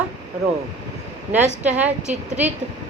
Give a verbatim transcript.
रोग। नष्ट है चित्रित